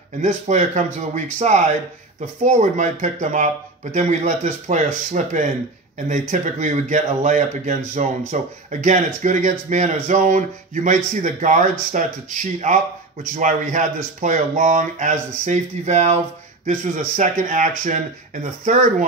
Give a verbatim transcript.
and this player comes to the weak side, the forward might pick them up, but then we let this player slip in, and they typically would get a layup against zone. So again, it's good against man or zone. You might see the guards start to cheat up, which is why we had this player long as the safety valve. This was a second action, and the third one